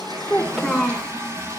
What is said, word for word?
Super.